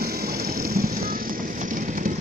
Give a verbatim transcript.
(no speech)